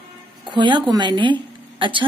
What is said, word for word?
खोया को मैंने अच्छा